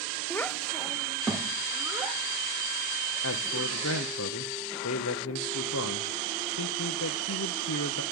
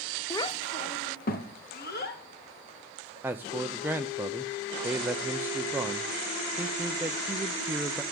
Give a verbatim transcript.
As for the grandfather, they let him sleep on, thinking that he would hear about